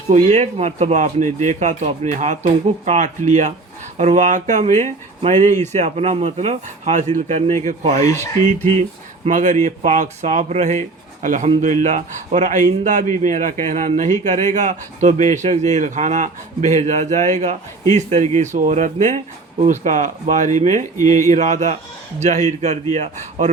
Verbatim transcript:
को एक मर्तबा आपने देखा तो अपने हाथों को काट लिया और वाक़ई में मैंने इसे अपना मतलब हासिल करने की ख्वाहिश की थी, मगर ये पाक साफ़ रहे अल्हम्दुलिल्लाह। और आइंदा भी मेरा कहना नहीं करेगा तो बेशक जेल खाना भेजा जाएगा। इस तरीके से औरत ने उसका बारे में ये इरादा जाहिर कर दिया। और